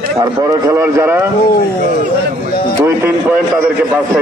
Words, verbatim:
আর বড় খেলোয়াড় যারা দুই তিন পয়েন্ট তাদেরকে পাঁচ